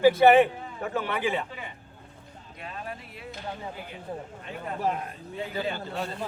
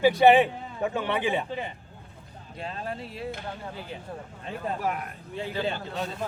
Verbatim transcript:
अपेक्षा आहे तर मागे